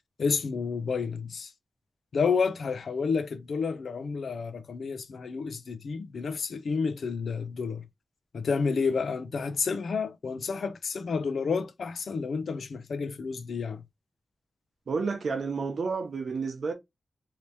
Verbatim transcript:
اسمه باينانس. دوت هيحول لك الدولار لعملة رقمية اسمها يو اس دي تي بنفس قيمة الدولار. هتعمل ايه بقى؟ انت هتسيبها، وانصحك تسيبها دولارات احسن لو انت مش محتاج الفلوس دي يعني. بقول لك يعني الموضوع ب- بالنسبة